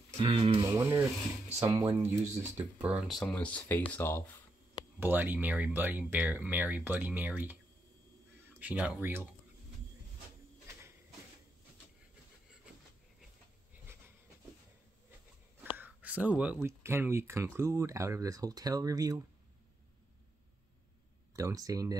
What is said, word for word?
Hmm, I wonder if someone uses to burn someone's face off. Bloody Mary, Bloody Bear, Mary, Bloody Mary. She not real. So what we can we conclude out of this hotel review? Don't say that.